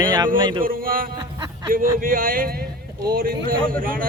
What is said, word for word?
नहीं, आप नहीं दो। वो भी आए और इन राणा